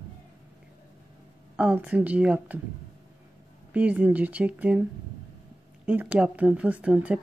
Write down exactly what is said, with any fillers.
altıncıyı yaptım. Bir zincir çektim. İlk yaptığım fıstığın tepesine